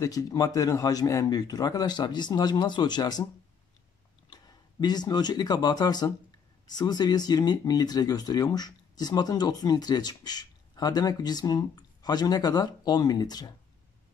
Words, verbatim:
maddelerin hacmi en büyüktür. Arkadaşlar bir cismin hacmi nasıl ölçersin? Bir cismi ölçekli kaba atarsın. Sıvı seviyesi yirmi mililitre gösteriyormuş. Cismi atınca otuz mililitreye çıkmış. Ha demek ki cismin hacmi ne kadar? on mililitre.